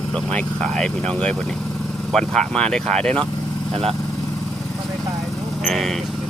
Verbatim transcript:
ดอกไม้ขายพี่น้องเลยพวกนี้วันพระมาได้ขายได้เนาะนั่นละไม่ได้ขาย